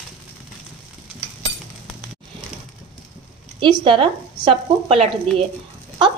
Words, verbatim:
इस तरह सबको पलट दिए। अब